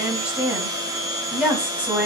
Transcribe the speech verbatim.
I understand. Yes, so I